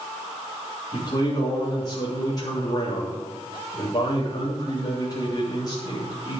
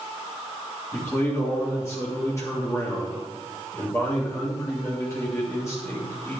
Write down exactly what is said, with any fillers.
He played on and suddenly turned around, and by an unpremeditated instinct, he